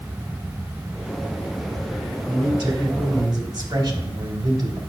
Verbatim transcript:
Unique technical expression or hinting.